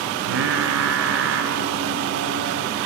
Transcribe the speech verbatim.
(no speech)